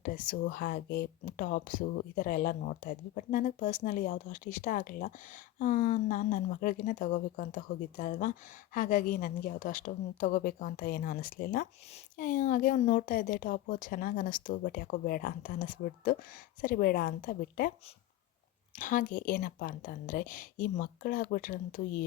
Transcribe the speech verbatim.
Dress ಹಾಗೆ tops ಈ ಥರ ಎಲ್ಲ ನೋಡ್ತಾ ಇದ್ವಿ. ಬಟ್ ನನಗೆ ಪರ್ಸ್ನಲಿ ಯಾವುದೂ ಅಷ್ಟು ಇಷ್ಟ ಆಗಲಿಲ್ಲ. ನಾನು ನನ್ನ ಮಗಳಿಗೇ ತೊಗೋಬೇಕು ಅಂತ ಹೋಗಿದ್ದೆ ಅಲ್ವಾ, ಹಾಗಾಗಿ ನನಗೆ ಯಾವುದೋ ಅಷ್ಟೊಂದು ತೊಗೋಬೇಕು ಅಂತ ಏನೂ ಅನ್ನಿಸ್ಲಿಲ್ಲ. ಹಾಗೆ ಒಂದು ನೋಡ್ತಾ ಇದ್ದೆ ಟಾಪು, ಚೆನ್ನಾಗಿ ಅನ್ನಿಸ್ತು, ಬಟ್ ಯಾಕೋ ಬೇಡ ಅಂತ ಅನ್ನಿಸ್ಬಿಡ್ತು. ಸರಿ ಬೇಡ ಅಂತ ಬಿಟ್ಟೆ. ಹಾಗೆ ಏನಪ್ಪ ಅಂತಂದರೆ ಈ ಮಕ್ಕಳಾಗ್ಬಿಟ್ರಂತೂ